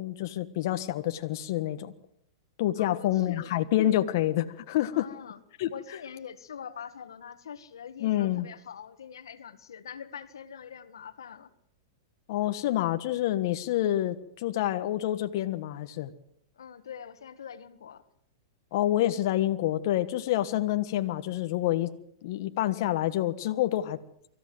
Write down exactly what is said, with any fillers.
就是比较小的城市那种度假风，那海边就可以的。嗯，我去年也去过巴塞罗那，确实印象特别嗯，好，今年还想去，但是办签证有点麻烦了。哦，是吗？就是你是住在欧洲这边的吗？还是？嗯，对，我现在住在英国。哦，我也是在英国，对，就是要申根签嘛，就是如果一一一办下来就之后都还